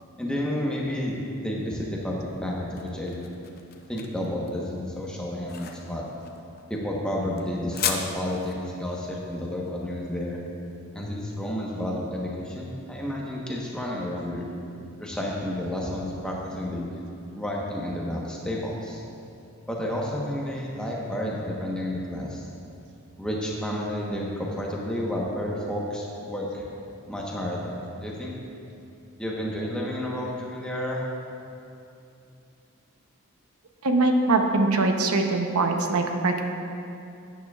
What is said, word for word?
And then maybe they visit the public bank, which I think doubled as a social internet spot. People probably discuss politics, gossip, and the local news there. And since Romans valued education, I imagine kids running around re- reciting the lessons, practicing the writing and the math tables. But I also think they like hard depending on the class. Rich family live comfortably while poor folks work much harder. Do you think you've enjoyed living in Rome during the era? I might have enjoyed certain parts like architecture